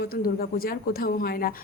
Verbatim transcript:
মতন দুর্গাপূজা আর কোথাও হয় না।